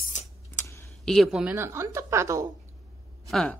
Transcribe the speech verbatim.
이게 보면은 언뜻 봐도 어,